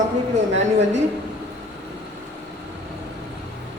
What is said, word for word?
manually